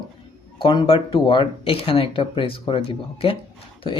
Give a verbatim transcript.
Convert to word এখানে একটা press করে দিব। ওকে, তো